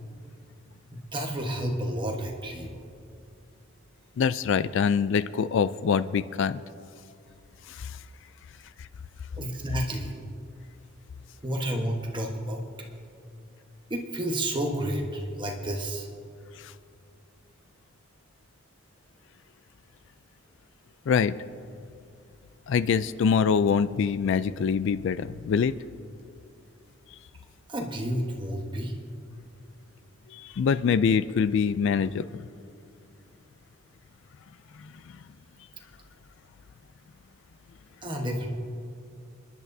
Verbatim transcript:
That will help a lot, I believe. That's right, and let go of what we can't. Exactly what I want to talk about. It feels so great like this. Right. I guess tomorrow won't be magically be better, will it? I believe it won't be. But maybe it will be manageable. And if